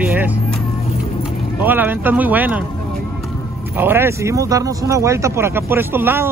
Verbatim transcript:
es. Oh, la venta es muy buena. Ahora decidimos darnos una vuelta por acá, por estos lados.